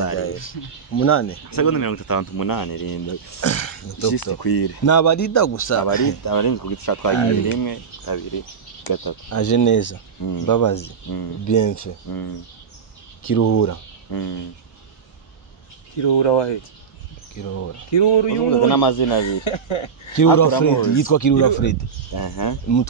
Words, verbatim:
umunani segonda mirongo itatu n'umunani rimwe sisi kwire nabarida gusa abarida abarenze ku giti cyatwagiye rimwe kabiri gatatu aje neza babazi bienfe kiruhura kiruhura wahe kiruhura kiruhura y'umuntu n'amazina abiri kiruhura Fred yitwa kiruhura Fred aha